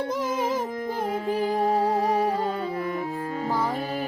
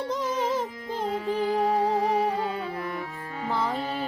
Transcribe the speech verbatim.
দেখতে দিও মায়ের